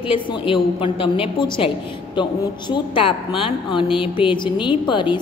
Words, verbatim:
એટલે શું એવું પણ તમને પૂછાય. તો ઊંચું તાપમાન અને ભેજની પરિસ્થિતિ